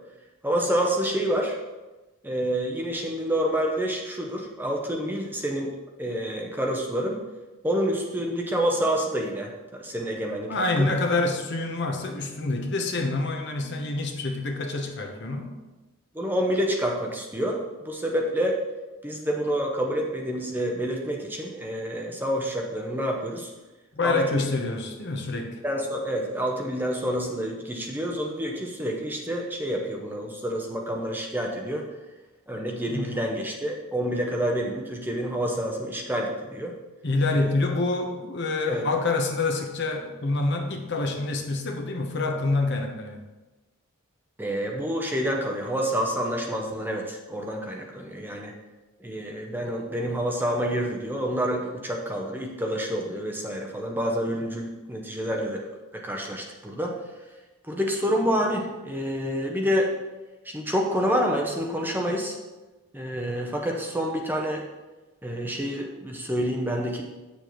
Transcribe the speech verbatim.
Hava sahası şey var. Ee, yine şimdi normalde şudur. altı mil senin e, karasuların. Onun üstündeki hava sahası da yine senin egemenlik. Aynen, ne kadar suyun varsa üstündeki de senin, ama Yunanistan ilginç bir şekilde kaça çıkartıyor onu? Bunu on mile çıkartmak istiyor. Bu sebeple biz de bunu kabul etmediğimizi belirtmek için e, savaş uçaklarını ne yapıyoruz? Bayrak gösteriyoruz değil mi sürekli? Sonra, evet, altı milden sonrasında geçiriyoruz. O da diyor ki sürekli işte şey yapıyor buna, uluslararası makamlara şikayet ediyor. Örnek yedi milden geçti, on mile kadar verildi. Türkiye benim hava sahasını işgal etti diyor. İhlal ettiriyor. Bu e, evet. halk arasında da sıkça kullanılan ilk dalaşının esprisi de bu değil mi? Fırat'ından kaynaklanıyor. E, bu şeyden kalıyor. Hava sahası anlaşmazlığından, evet, oradan kaynaklanıyor. Yani e, ben benim hava sahama girdi diyor. Onlar uçak kaldırıyor, ilk dalaşı oluyor vesaire falan. Bazen ölümcül neticelerle de karşılaştık burada. Buradaki sorun bu abi. E, bir de şimdi çok konu var ama hepsini konuşamayız. E, fakat son bir tane e, şeyi söyleyeyim, bendeki